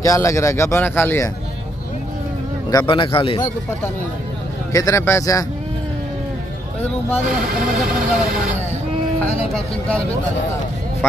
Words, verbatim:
क्या लग रहा है? गब्बा ने खा लिया? गब्बा ने खा लिया? पता नहीं। कितने पैसे हैं?